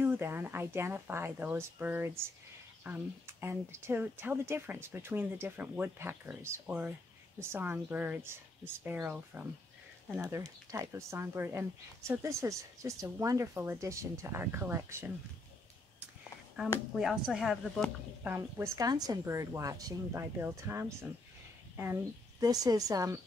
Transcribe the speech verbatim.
Then identify those birds um, and to tell the difference between the different woodpeckers or the songbirds, the sparrow from another type of songbird. And so this is just a wonderful addition to our collection. Um, we also have the book um, Wisconsin Bird Watching by Bill Thompson. And this is um,